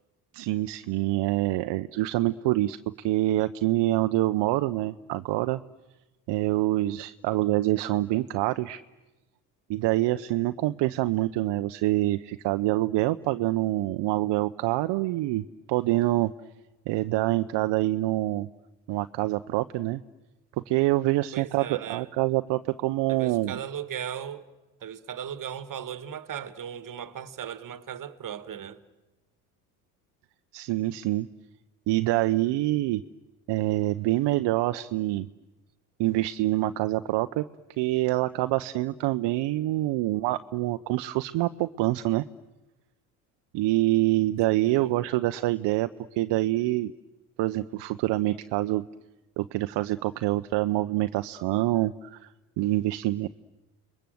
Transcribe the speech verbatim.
Sim, sim, é, é justamente por isso, porque aqui onde eu moro, né, agora, é, os aluguéis eles são bem caros, e daí, assim, não compensa muito, né, você ficar de aluguel, pagando um, um aluguel caro e podendo é, dar entrada aí no, numa casa própria, né, porque eu vejo, assim, a Pois casa, é, a né? casa própria Talvez cada como... aluguel, talvez cada aluguel é um valor de uma, ca- de um, de uma parcela de uma casa própria, né? Sim, sim. E daí é bem melhor assim investir numa casa própria porque ela acaba sendo também um- uma, uma- como se fosse uma poupança, né? E daí eu Sim. gosto dessa ideia porque daí, por exemplo, futuramente caso eu queira fazer qualquer outra movimentação de investimento,